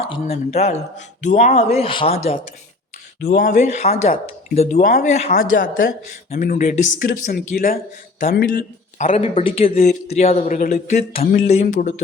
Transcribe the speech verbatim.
என்னவென்றால் துஆவே ஹாஜாத். துஆவே ஹாஜாத். இந்த துஆவே ஹாஜாத்தை நம்மளுடைய டிஸ்கிரிப்ஷன் கீழே தமிழ் அரபி படிக்கிறது தெரியாதவர்களுக்கு தமிழ்லையும் கொடுத்து